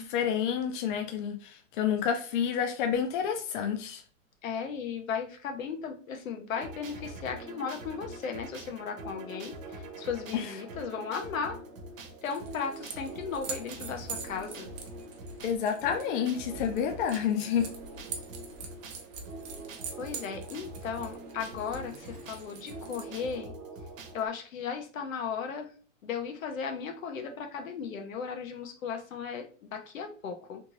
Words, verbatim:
diferente, né, que, que eu nunca fiz. Acho que é bem interessante. É, e vai ficar bem, assim, vai beneficiar quem mora com você, né? Se você morar com alguém, suas visitas vão amar ter um prato sempre novo aí dentro da sua casa. Exatamente, isso é verdade. Pois é, então, agora que você falou de correr, eu acho que já está na hora de eu ir fazer a minha corrida para academia. Meu horário de musculação é daqui a pouco.